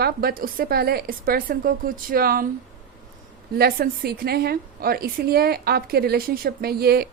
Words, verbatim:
आप, बट उससे पहले इस पर्सन को कुछ लेसन सीखने हैं और इसीलिए आपके रिलेशनशिप में ये